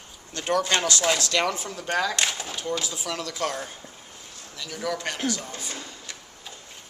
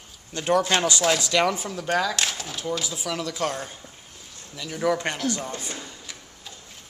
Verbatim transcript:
The door panel slides down from the back and towards the front of the car. And then your door panel's off.